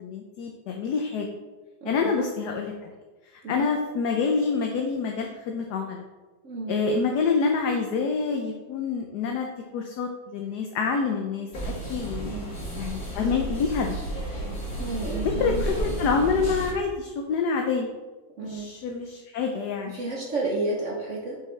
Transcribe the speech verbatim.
إن أنتِ بتعملي حاجة، يعني أنا بُصّي هاقول لِك على حاجة، أنا في مجالي مجالي مجال خدمة عُملا، إمم. آآ المجال اللي أنا عايزاه يكون إن أنا أدّي كورسات للناس، أعلّم الناس، أفيد الناس، فاهماني؟ ليه هدف. إمم. فكرة خدمة العُملا ما عادي شُغلانة عادية، إمم. مش مش حاجة ما يعني. فيهاش ترقيات أو حاجة؟